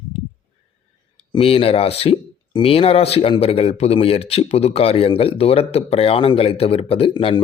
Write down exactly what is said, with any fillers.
மீனராசி மீனராசி அன்பர்கள் புது முயற்சி, புது காரியங்கள், தூரத்து பிரயாணங்களை தவிர்ப்பது நன்மை.